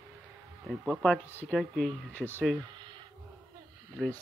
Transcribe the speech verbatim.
Tem por parte de aqui, je suis